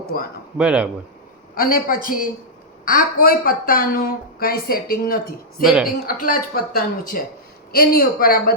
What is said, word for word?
મૂકવાનો. બરાબર. અને પછી આ કોઈ પત્તાનું કઈ સેટિંગ નથી, સેટિંગ આટલા જ પત્તાનું છે. એની ઉપર આ